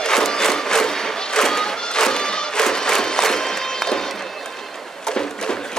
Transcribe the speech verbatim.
(no speech)